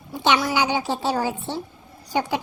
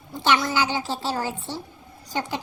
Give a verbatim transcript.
কেমন লাগলো খেতে বলছি। শুক্তো